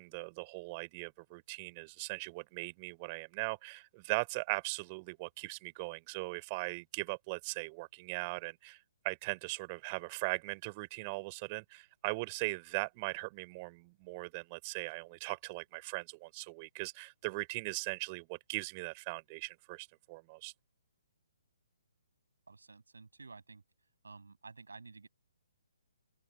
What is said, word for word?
the the whole idea of a routine is essentially what made me what I am now. That's absolutely what keeps me going. So if I give up, let's say, working out, and I tend to sort of have a fragment of routine all of a sudden, I would say that might hurt me more more than, let's say, I only talk to like my friends once a week, because the routine is essentially what gives me that foundation first and foremost. A lot of sense. And two, I think um, I think I need to get